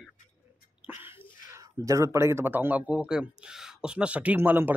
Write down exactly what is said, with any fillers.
ज़रूरत पड़ेगी तो बताऊंगा आपको कि उसमें सटीक मालूम पड़े।